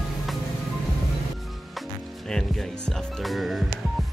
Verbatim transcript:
And guys, after